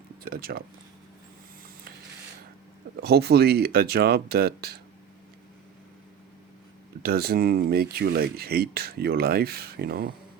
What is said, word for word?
a job. Hopefully a job that doesn't make you like hate your life, you know,